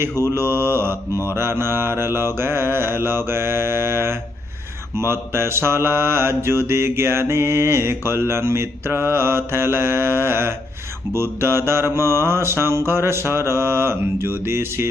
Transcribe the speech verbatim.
হুলত মরানার লগে লগে মতে সলা যদি জ্ঞানী কল্যাণ মিত্র থেলে বুদ্ধ ধর্ম সংঘর শরণ যদি